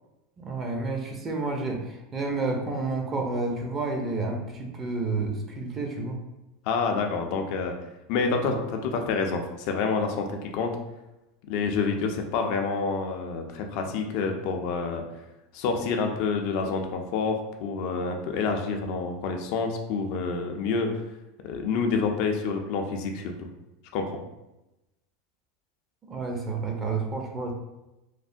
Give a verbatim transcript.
Ouais, mais tu sais, moi, j'ai, j'aime euh, quand mon corps, euh, tu vois, il est un petit peu euh, sculpté, tu vois. Ah, d'accord. Donc, euh, mais tu as, tout à fait raison. C'est vraiment la santé qui compte. Les jeux vidéo, c'est pas vraiment euh, très pratique euh, pour euh, sortir un peu de la zone de confort, pour euh, un peu élargir nos connaissances, pour euh, mieux euh, nous développer sur le plan physique surtout. Je comprends. Ouais, c'est vrai, car le sport, tu vois,